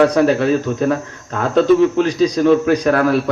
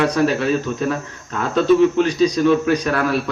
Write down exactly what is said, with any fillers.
संध्याकाळी येत होते ना, तर आता तुम्ही पोलीस स्टेशनवर प्रेशर आणायला